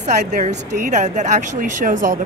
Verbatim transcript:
Side there's data that actually shows all the